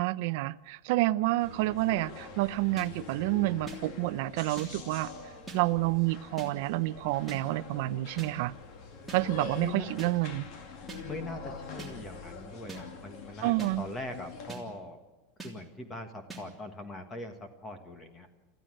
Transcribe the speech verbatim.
มากเลยนะ แสดงว่า เขาเรียกว่าอะไรอะ เราทำงานเกี่ยวกับเรื่องเงินมาครบหมดแล้ว แต่เรารู้สึกว่า เรา เรามีพอแล้ว เรามีพร้อมแล้ว อะไรประมาณนี้ใช่ไหมคะ? เราถึงแบบว่าไม่ค่อยคิดเรื่องเงิน ไม่น่าจะใช่อย่างนั้นด้วยอะ มัน มันน่าจะ ตออะฮะ นแรกอะพ่อ คือเหมือนที่บ้านซัปพอร์ต ตอนทำงานก็ยังซัปพอร์ตอยู่ ไรเงี้ย